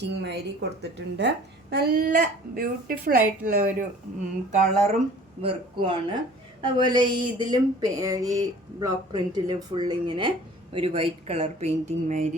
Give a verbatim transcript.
Stitching മാതിരി കൊടുത്തിട്ടുണ്ട്. നല്ല ബ്യൂട്ടിഫുൾ ആയിട്ടുള്ള ഒരു കളറും വർക്കുമാണ്. അതുപോലെ ഈ ഇതിലും ഈ ബ്ലോക്ക് പ്രിൻറ്റിലും ഫുൾ ഇങ്ങനെ ഒരു വൈറ്റ് കളർ പെയിൻറ്റിങ് മാതിരി